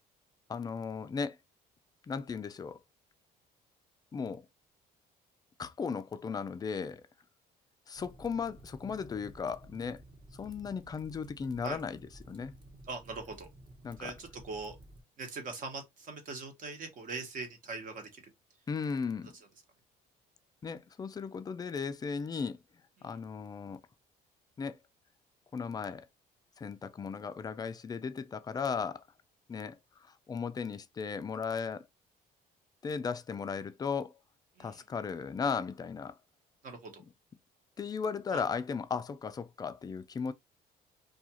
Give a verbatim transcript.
あの、ね、なんて言うんでしょう、もう過去のことなので、そこまそこまでというか、ね、そんなに感情的になはい。らないですよね。あ、なるほど。なんかじゃあ、ちょっとこう、熱が冷ま冷めた状態で、こう冷静に対話ができるうーん。形なんですかね？ね、そうすることで冷静に、あうん。の、ね、この前、洗濯物が裏返しで出てたから、ね、表にしてもらえて出してもらえるとうん。助かるなみたいな。なるほど。って言われたらあ、相手も、あ、そっかそっかっていう気も